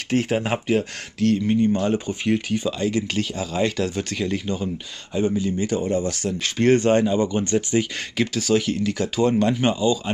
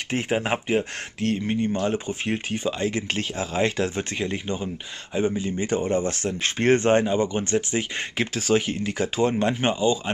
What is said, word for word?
dann habt ihr die minimale Profiltiefe eigentlich erreicht. Da wird sicherlich noch ein halber Millimeter oder was dann Spiel sein, aber grundsätzlich gibt es solche Indikatoren, manchmal auch an